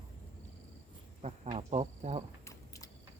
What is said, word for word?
ปลาขาวปกเจ้า